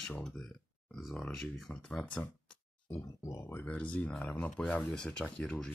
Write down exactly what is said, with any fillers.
ovde Zora živih mrtvaca u ovoj verziji. Naravno, pojavljuje se čak i Ružička